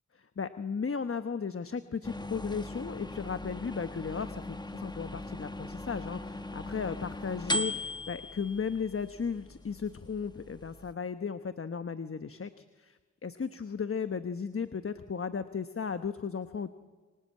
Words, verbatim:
Bah, mets en avant déjà chaque petite progression et puis rappelle-lui, bah, que l'erreur, ça fait tout simplement partie de l'apprentissage, hein. Après, heu, partager, bah, que même les adultes, ils se trompent et ben, ça va aider en fait à normaliser l'échec. Est-ce que tu voudrais, bah, des idées peut-être pour adapter ça à d'autres enfants?